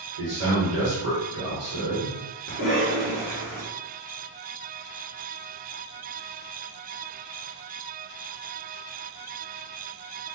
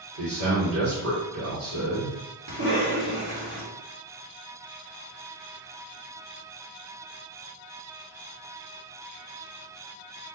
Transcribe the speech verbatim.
"They sound desperate," Gal said.